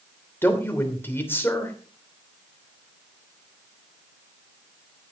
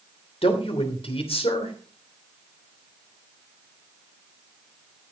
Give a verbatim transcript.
Don't you indeed, sir?